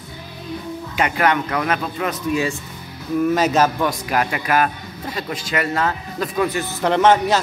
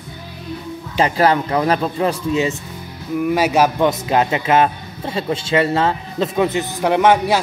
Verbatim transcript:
Ta klamka, ona po prostu jest mega boska, taka trochę kościelna, no w końcu jest stare miasto.